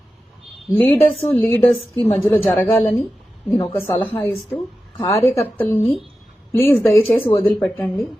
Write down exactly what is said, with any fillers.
Leaders leaders కి మధ్యలో జరగాలని నేను ఒక సలహా ఇస్తూ కార్యకర్తల్ని ప్లీజ్ దయచేసి వదిలిపెట్టండి.